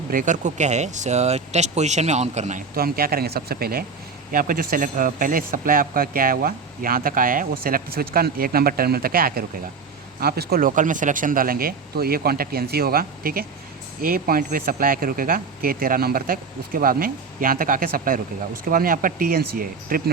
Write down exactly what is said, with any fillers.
Breaker को क्या है टेस्ट पोजीशन में ऑन करना है। तो हम क्या करेंगे, सबसे पहले ये आपका जो सेलेक्ट पहले सप्लाई आपका क्या हुआ यहाँ तक आया है, वो सेलेक्ट स्विच का एक नंबर टर्मिनल तक है आके रुकेगा। आप इसको लोकल में सिलेक्शन डालेंगे तो ये कॉन्टैक्ट एन सी होगा, ठीक है। ए पॉइंट पे सप्लाई आके रुकेगा के तेरह नंबर तक, उसके बाद में यहाँ तक आके सप्लाई रुकेगा। उसके बाद में आपका टी एन सी है, ट्रिप